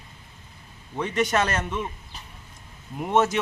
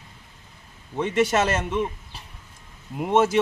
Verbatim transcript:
వైద్యశాల యందు మూవ